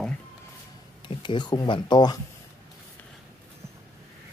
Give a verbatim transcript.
Thiết kế khung bản to.